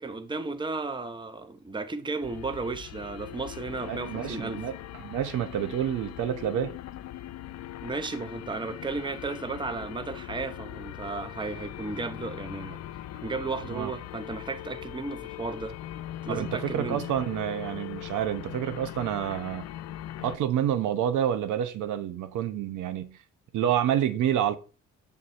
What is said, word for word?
كان قدامه ده ده اكيد جايبه من بره، وش ده ده في مصر هنا ب ما- ماشي، مية وخمسين الف. ما- ماشي، ما انت بتقول تلات لباه. ماشي، ما هو انت انا بتكلم يعني تلات لبات على مدى الحياه، فانت هي هيكون جاب له يعني، يكون جاب لوحده اه. هو، فانت محتاج تتاكد منه في الحوار ده، طب لازم انت تتاكد فكرك منه. اصلا، يعني مش عارف، انت فكرك اصلا اطلب منه الموضوع ده، ولا بلاش بدل ما اكون يعني اللي هو عمل لي جميل على